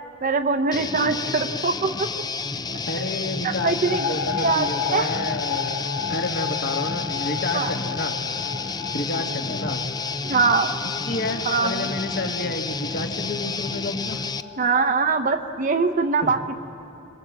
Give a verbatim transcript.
मेरे फोन में रिचार्ज कर दो। अरे मैं बता रहा हूँ ना, रिचार्ज करना ना, रिचार्ज करना ना। हाँ ये अगले महीने सैलरी आएगी, रिचार्ज कर दो दो सौ रुपये का। हाँ हाँ बस यही सुनना बाकी।